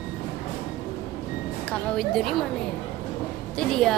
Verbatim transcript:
Kakak Widuri mana ya? Itu dia